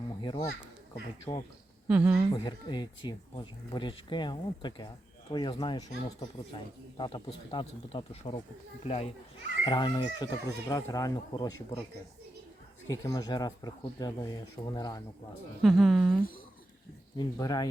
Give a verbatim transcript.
огірок, кабачок, угу. огір... ці, боже, бурячки, от таке. То я знаю, що воно сто відсотків. Тата поспитався, бо тато щороку купляє. Реально, якщо так розібрати, реально хороші бураки. Скільки ми вже раз приходили, що вони реально класні. Угу. Він бере